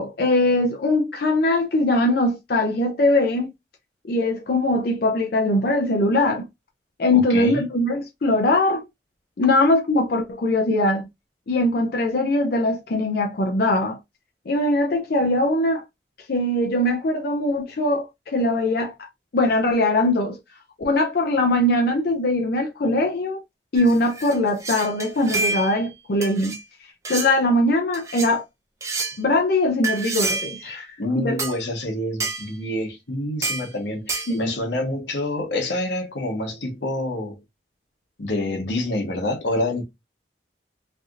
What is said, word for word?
Es un canal que se llama Nostalgia T V y es como tipo aplicación para el celular. Ok. Entonces me puse a explorar, nada más como por curiosidad, y encontré series de las que ni me acordaba. Imagínate que había una que yo me acuerdo mucho que la veía, bueno, en realidad eran dos, una por la mañana antes de irme al colegio y una por la tarde cuando llegaba del colegio. Entonces la de la mañana era Brandy y el señor Bigotes. Y te- Uh, esa serie es viejísima también. Me sí, suena mucho. Esa era como más tipo de Disney, ¿verdad? ¿O era de